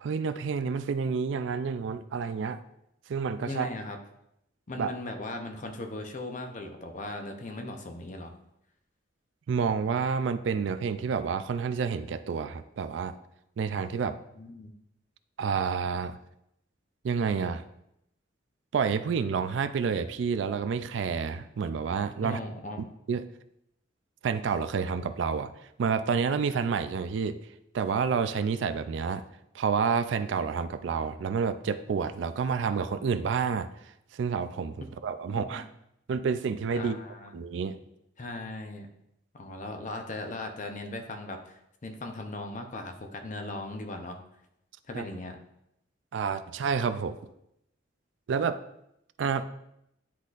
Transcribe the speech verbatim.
เฮ้ยเนื้อเพลงเนี่ยมันเป็นอย่างนี้อย่างนั้นอย่างง้นอะไรเงี้ยซึ่งมันก็ยังใช่ไงอะครับมันแบบมันแบบว่ามัน controversial มากเลยเหรอแบบว่าเนื้อเพลงไม่เหมาะสมอย่างเงี้ยเหรอมองว่ามันเป็นเนื้อเพลงที่แบบว่าค่อนข้างที่จะเห็นแก่ตัวครับแบบว่าในทางที่แบบอืมอ่ายังไงอะปล่อยให้ผู้หญิงร้องไห้ไปเลยอะพี่แล้วเราก็ไม่แคร์เหมือนแบบว่าเราอ๋ทอำ แฟนเก่าเราเคยทำกับเราอ่ะเหมือนแบบตอนนี้เรามีแฟนใหม่ใช่ไหมพี่แต่ว่าเราใช้นิสัยแบบเนี้ยเพราะว่าแฟนเก่าเราทำกับเราแล้วมันแบบเจ็บปวดเราก็มาทำกับคนอื่นบ้างอะซึ่งสำหรับผมผมก็แบบว่าผมว่ามันเป็นสิ่งที่ไม่อ่ดีแบบานี้ใช่อ๋อเราเราอาจจะเราอาจจะเน้นไปฟังแบบเน้นฟังทำนองมากกว่าโฟกัสเนื้อร้องดีกว่าเนาะถ้าเป็นอย่างเงี้ยอ่าใช่ครับผมแล้วแบบอ่า